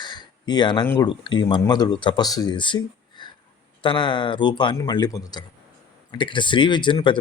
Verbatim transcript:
ఈ అనంగుడు ఈ మన్మధుడు తపస్సు చేసి తన రూపాన్ని మళ్ళీ పొందుతాడు. అంటే ఇక్కడ శ్రీ విద్యను ప్రతి